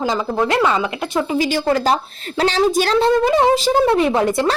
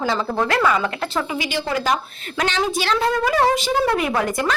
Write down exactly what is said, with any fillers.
আমাকে বলবে মা আমাকে একটা ছোট্ট ভিডিও করে দাও, মানে আমি যেরকম ভাবে বলে ও সেরকম ভাবেই বলে যে মা